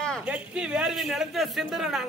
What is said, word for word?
நெத்தி வேர்வி நிலத்த சிந்தனை